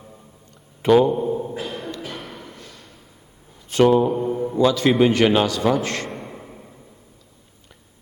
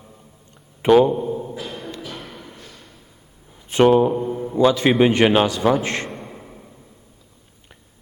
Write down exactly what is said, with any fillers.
to, co łatwiej będzie nazwać